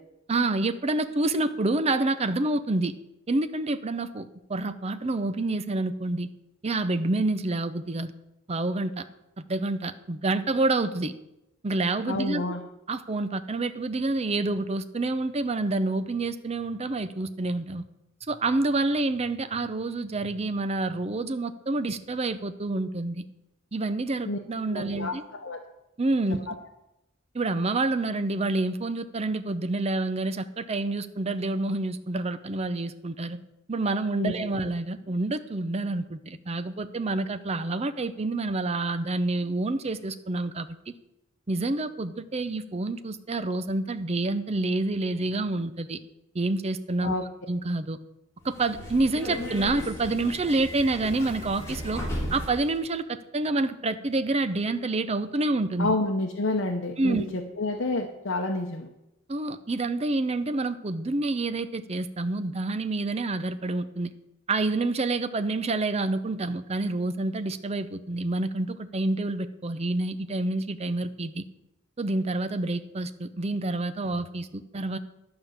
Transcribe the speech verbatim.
ఆ! ఎప్పుడన్నా చూసినప్పుడు నాది నాకర్థమవుతుంది. ఎందుకంటే ఎప్పుడన్నా ఫో పొర్రపాటున ఓపెన్ చేశాననుకోండి, ఇగ ఆ బెడ్ మీద నుంచి లేవబుద్ధి గాదు. పావుగంట, అర్ధగంట, గంట గూడా అవుతది. ఇంక లేవబుద్ధి అవును. గాదు. ఆ ఫోను పక్కన పెట్టబుద్ధి గాదు. ఏదో ఒకటి వస్తూనే ఉంటాయి. మనం దాన్ని ఓపెన్ చేస్తూనే ఉంటాం. అయి చూస్తూనే ఉంటాం. సో, అందువల్ల ఏంటంటే, ఆ రోజు జరిగే మన రోజు మొత్తము డిస్టర్బ్ అయిపోతూ ఉంటుంది. ఇవన్నీ జరగకుండా నిజంగా ఉండాలి అంటే వాస్తవం అది. హ్మ్. చెప్పాలి. ఇప్పుడు అమ్మ వాళ్ళున్నారండి. వాళ్ళేం ఫోను జూత్తారండి పొద్దున్నే లేవంగానే చక్కగా టైం జూసుకుంటారు. దేవుడి మొహం జూసుకుంటారు. వాళ్ళ పని వాళ్ళు జేసుకుంటారు. ఇప్పుడు మనం నిజం. ఉండలేమా అలాగా? ఉండొచ్చు ఉండాలనుకుంటే. కాకపోతే మనకట్లా అలవాటయిపోయింది. మనం అలా దాన్ని ఓన్ చేసేసుకున్నాం కాబట్టి, నిజంగా పొద్దుటే ఈ ఫోను చూస్తే ఆ రోజంతా డే అంతా లేజీ లేజీగా ఉంటది. ఏం చేస్తున్నామో ఓకే. అర్థం కాదు. ఒక పది నిజం చెప్తున్నా ఇప్పుడు పది నిమిషాలు లేటయినా గానీ మనకి ఆఫీస్‌లో ఆ పది నిమిషాలు ఖచ్చితంగా మనకి ప్రతి దగ్గర ఆ డే అంతా లేట్ అవుతూనే ఉంటుంది. అవును. నిజమేనండి. హ్మ్. మీరు చెప్పిందైతే చాలా నిజం. సో, ఇదంతా ఏంటంటే, మనం పొద్దున్నే ఏదైతే చేస్తామో దాని మీదనే ఆధారపడి ఉంటుంది. ఆ ఐదు నిమిషాలేగా, పది నిమిషాలేగా అనుకుంటాము. కానీ రోజంతా డిస్టర్బ్ అయిపోతుంది. మనకంటూ ఒక టైమ్ టేబుల్ పెట్టుకోవాలి. ఈ నై ఈ టైం నుంచి ఈ టైం వరకు ఇది. సో, దీని తర్వాత బ్రేక్‌ఫాస్టు, దీని తర్వాత ఆఫీసు, తర్వా